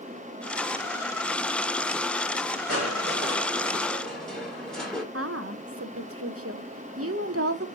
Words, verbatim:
Ah, said Petruchio, you and all the